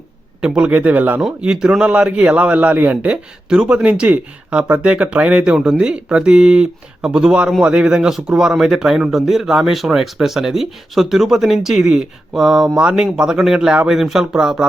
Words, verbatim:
టెంపుల్కి అయితే వెళ్ళాను. ఈ తిరునల్లారికి ఎలా వెళ్ళాలి అంటే తిరుపతి నుంచి ప్రత్యేక ట్రైన్ అయితే ఉంటుంది. ప్రతి బుధవారము అదేవిధంగా శుక్రవారం అయితే ట్రైన్ ఉంటుంది, రామేశ్వరం ఎక్స్ప్రెస్ అనేది. సో తిరుపతి నుంచి ఇది మార్నింగ్ పదకొండు గంటల యాభై నిమిషాలకు